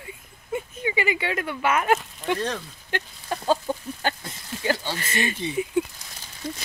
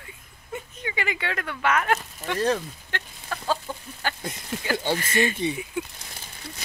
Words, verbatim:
You're gonna go to the bottom? I am. Oh my God. I'm sinking.